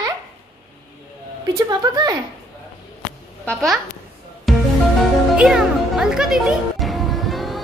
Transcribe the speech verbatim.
पीछे पापा कहाँ है? पापा? ए रामा, अलका दीदी।